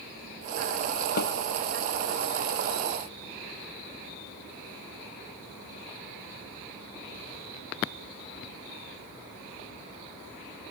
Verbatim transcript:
(no speech)